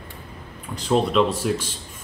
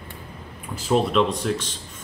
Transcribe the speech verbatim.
Just roll the double six